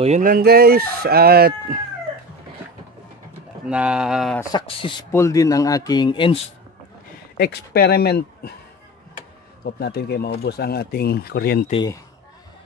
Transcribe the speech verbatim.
So yun lang guys, at na successful din ang aking experiment. Hope natin kayo maubos ang ating kuryente.